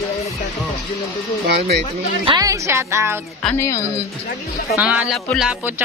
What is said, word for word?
Ay, shout out. Ano yun? Mga lapu-lapu.